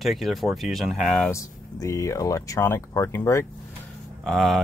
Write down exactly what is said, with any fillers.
particular Ford Fusion has the electronic parking brake. Uh,